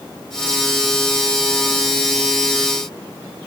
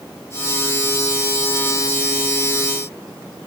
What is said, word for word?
(no speech)